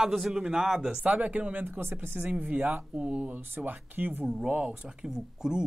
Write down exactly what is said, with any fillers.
Iluminadas, sabe aquele momento que você precisa enviar o seu arquivo RAW, o seu arquivo cru